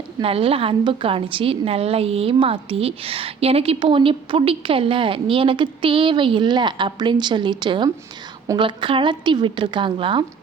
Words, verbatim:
நல்ல அன்பு காணிச்சு நல்லா ஏமாற்றி எனக்கு இப்போ உன்னை பிடிக்கலை, நீ எனக்கு தேவையில்லை அப்படின்னு சொல்லிட்டு உங்களை கலத்தி விட்டுருக்காங்களாம்.